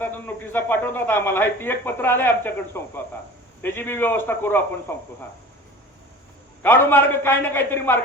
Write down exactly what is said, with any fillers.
नोटिसा पाठवतात आम्हाला. आहे ती एक पत्र आलंय आमच्याकडे, सांगतो आता त्याची बी व्यवस्था करू आपण, सांगतो. हा काढू मार्ग, काही ना काहीतरी मार्ग